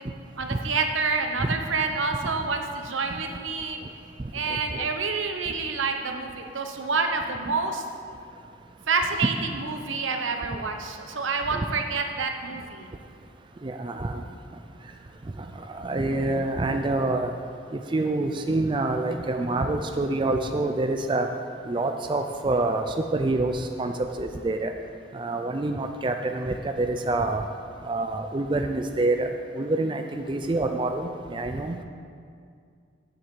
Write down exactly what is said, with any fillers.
on the theater. Another friend also wants to join with me. And I really, really like the movie. It was one of the most fascinating movie I've ever watched. So I won't forget that movie. Yeah. I, uh, and uh, if you've seen uh, like a Marvel story also, there is uh, lots of uh, superheroes concepts is there. Uh, only not Captain America. There is a uh, Wolverine is there. Wolverine, I think D C or Marvel. Yeah, I know.